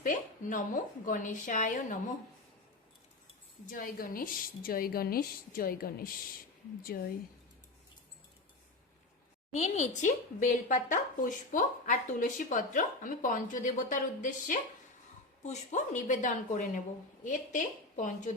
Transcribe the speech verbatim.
নমো গণেশায় নমঃ। জয় গণেশ, জয় গণেশ, জয় গণেশ, জয়। নিয়ে নিয়েছি বেলপাতা, পুষ্প আর তুলসী পত্র। আমি পঞ্চদেবতার উদ্দেশ্যে পুষ্প নিবেদন করে নেব। এতে পঞ্চ